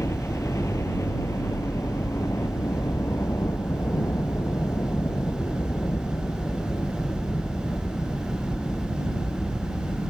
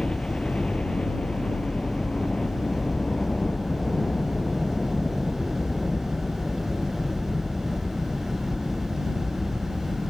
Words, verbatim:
(no speech)